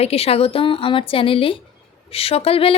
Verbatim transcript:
সবাইকে স্বাগতম আমার চ্যানেলে। সকালবেলা